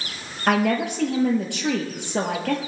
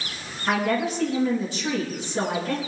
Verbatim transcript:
I never see him in the trees, so I get